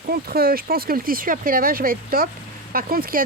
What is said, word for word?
Par contre, je pense que le tissu après lavage va être top. Par contre, ce qu'il y a